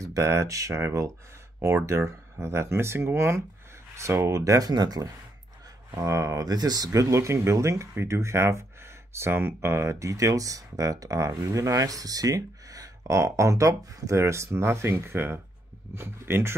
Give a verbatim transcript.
batch I will order that missing one. So definitely uh, this is good looking building. We do have some uh, details that are really nice to see. Uh, on top there is nothing uh, interesting.